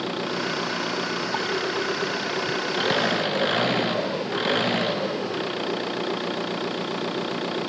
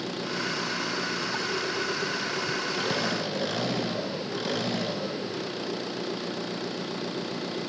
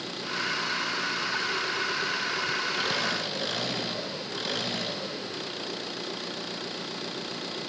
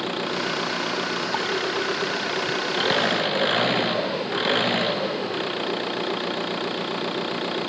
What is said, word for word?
(no speech)